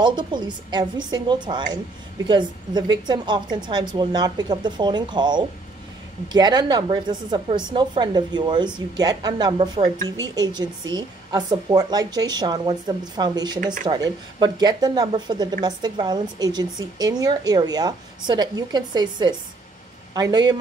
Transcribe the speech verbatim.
Call the police every single time because the victim oftentimes will not pick up the phone and call. Get a number. If this is a personal friend of yours, you get a number for a D V agency, a support like Jay Sean once the foundation is started. But get the number for the domestic violence agency in your area so that you can say, sis, I know you